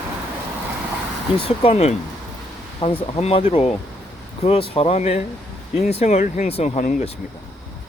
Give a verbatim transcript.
이 습관은 한, 한마디로 그 사람의 인생을 형성하는 것입니다.